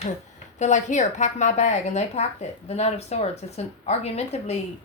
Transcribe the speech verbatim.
They're like, here, pack my bag. And they packed it. The Knight of Swords. It's an argumentatively